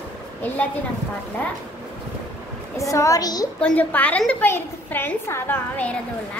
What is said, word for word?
எல்லாத்தையும் நான் காட்டல. சாரி, கொஞ்சம் பறந்து போயிருக்கு ஃப்ரெண்ட்ஸ், அதான் வேற எதுவும் இல்லை.